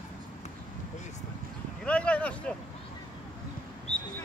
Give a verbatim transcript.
Играй, играй, наш все.